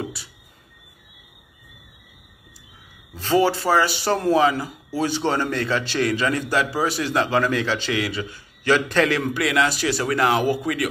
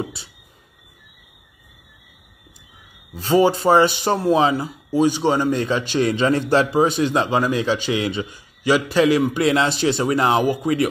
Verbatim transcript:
Vote for someone who is going to make a change. And if that person is not going to make a change, you tell him plain and straight, so we now work with you.